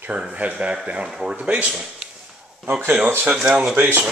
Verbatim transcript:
turn and head back down toward the basement. Okay, let's head down the basement.